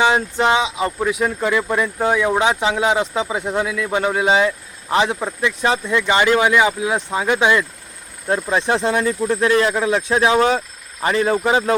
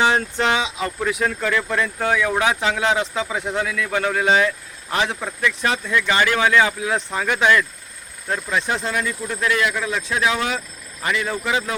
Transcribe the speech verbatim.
Operation करेपर्यंत एवढा चांगला रस्ता प्रशासनाने बनवलेला आहे। आज प्रत्यक्षात हे गाडीवाले आपल्याला सांगत आहेत, तर प्रशासनाने कुठेतरी याकडे लक्ष द्यावं आणि लवकरात लवकर